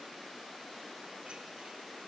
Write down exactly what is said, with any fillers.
(no speech)